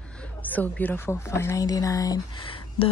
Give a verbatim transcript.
So beautiful. five ninety-nine. The